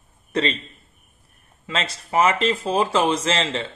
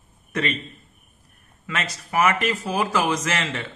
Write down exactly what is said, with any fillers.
three. Next forty-four thousand.